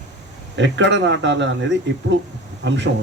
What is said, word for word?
ఎక్కడ నాటాలి అనేది ఇప్పుడు అంశం.